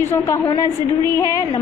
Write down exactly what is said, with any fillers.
चीज़ों का होना ज़रूरी है।